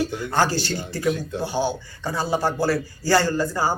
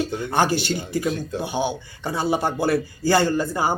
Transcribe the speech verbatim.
আগে শিরক থেকে মুক্ত হও, কারণ আল্লাহ পাক বলেন ইয়া আইয়ুহাল্লাযিনা